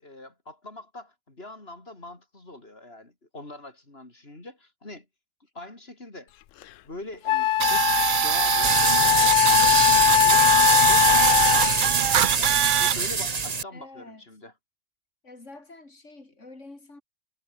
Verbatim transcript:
e, atlamak da bir anlamda mantıksız oluyor yani onların açısından düşününce. Hani aynı şekilde böyle hani tek cevabı olan yok ama ben böyle bak- açıdan bakıyorum Evet. şimdi. Ya zaten şey öyle insan